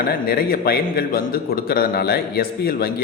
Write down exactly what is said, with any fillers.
நிறைய பயன்கள் வந்து கொடுக்கறதுனால எஸ்பிஎல் வங்கி